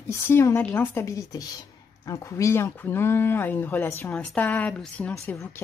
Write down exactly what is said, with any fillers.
Ici, on a de l'instabilité. Un coup oui, un coup non, une relation instable, ou sinon c'est vous qui